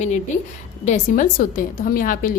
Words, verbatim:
Infinity decimals होते हैं। तो हम यहाँ पे